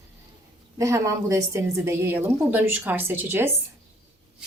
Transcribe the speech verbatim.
Ve hemen bu destemizi de yayalım. Buradan üç kart seçeceğiz.